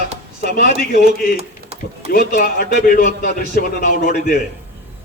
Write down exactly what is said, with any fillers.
ಸಮಾಧಿಗೆ ಹೋಗಿ ಇವತ್ತು ಅಡ್ಡ ಬೀಳುವಂತ ದೃಶ್ಯವನ್ನು ನಾವು ನೋಡಿದ್ದೇವೆ.